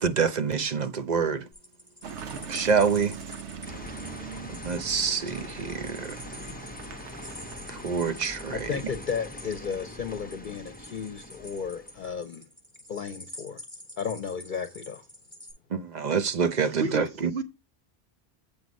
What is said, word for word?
the definition of the word, shall we? Let's see here. Portray. I think that that is uh, similar to being accused or um, blamed for. I don't know exactly though. Now let's look at the definition.